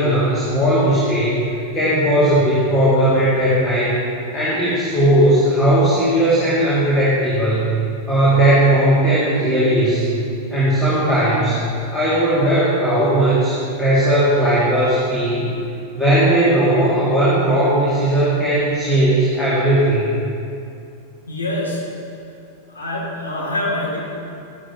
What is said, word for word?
a small mistake can cause a big problem at that time, and it shows how serious and unpredictable uh, that mountain really is. And sometimes I wonder how much pressure climbers feel when they know one wrong decision can change everything. Yes, I, uh, I am agree.